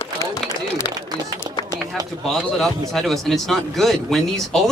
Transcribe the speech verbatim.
all we do is we have to bottle it up inside of us, and it's not good when these all